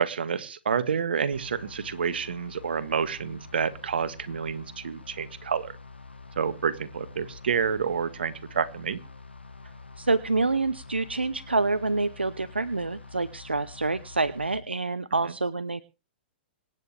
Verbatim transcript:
Question on this. Are there any certain situations or emotions that cause chameleons to change color? So, for example, if they're scared or trying to attract a mate? So chameleons do change color when they feel different moods like stress or excitement, and Hmm. also when they